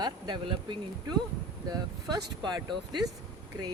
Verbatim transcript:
are developing into the first part of this